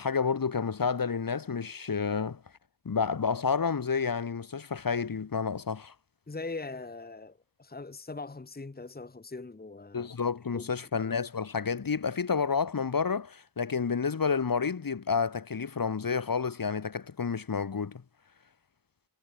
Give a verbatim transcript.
حاجة برضو كمساعدة للناس، مش آه، ب- بأسعار رمزية، يعني مستشفى خيري بمعنى أصح. زي آه، خ- سبعة وخمسين تلاتة وخمسين بالظبط، مستشفى الناس والحاجات دي يبقى في تبرعات من بره، لكن بالنسبة للمريض يبقى تكاليف رمزية خالص، يعني تكاد تكون مش موجودة.